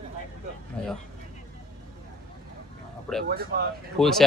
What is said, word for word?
આપણે ફૂલ